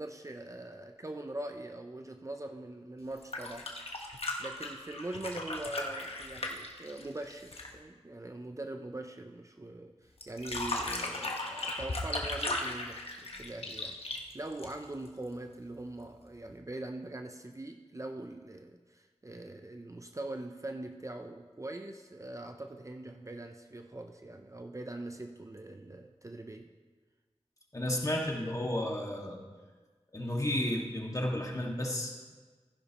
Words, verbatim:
اقدرش اكون راي او وجهه نظر من من ماتش طبعا، لكن في المجمل هو يعني مبشر، يعني مدرب مبشر، مش يعني اتوقع له ان هو ممكن ينجح في الاهلي يعني لو عنده المقومات اللي هم يعني بعيد عن بقى عن السي في، لو المستوى الفني بتاعه كويس اعتقد هينجح بعيد عن السي في خالص يعني، او بعيد عن مسيرته التدريبيه. انا سمعت اللي هو انه هي بمدرب الاحمال بس